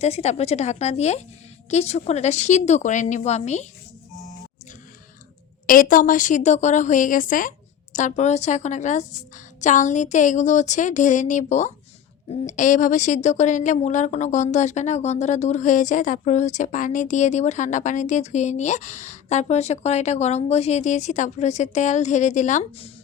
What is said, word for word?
আসতেছি। তারপর হচ্ছে ঢাকনা দিয়ে কিছুক্ষণ এটা সিদ্ধ করে নিব আমি। এই তো আমার সিদ্ধ করা হয়ে গেছে। তারপর হচ্ছে এখন একটা চালনিতে এগুলো হচ্ছে ঢেলে নিব। এইভাবে সিদ্ধ করে নিলে মূলার কোনো গন্ধ আসবে না, গন্ধটা দূর হয়ে যায়। তারপর হচ্ছে পানি দিয়ে দিব, ঠান্ডা পানি দিয়ে ধুয়ে নিয়ে তারপর হচ্ছে কড়াইটা গরম বসিয়ে দিয়েছি। তারপর হচ্ছে তেল ঢেলে দিলাম।